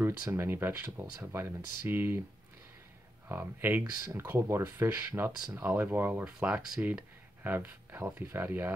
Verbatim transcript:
Fruits and many vegetables have vitamin C. Um, eggs and cold water fish, nuts and olive oil or flaxseed have healthy fatty acids.